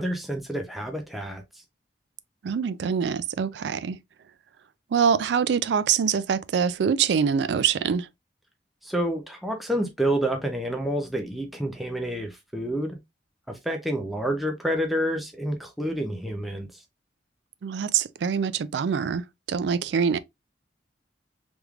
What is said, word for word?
Other sensitive habitats. Oh my goodness. Okay. Well, how do toxins affect the food chain in the ocean? So, toxins build up in animals that eat contaminated food, affecting larger predators, including humans. Well, that's very much a bummer. Don't like hearing